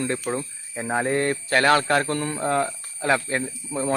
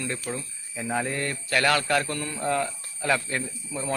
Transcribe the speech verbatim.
ഉണ്ട് ഇപ്പോഴും. എന്നാൽ ചില ആൾക്കാർക്കൊന്നും അല്ല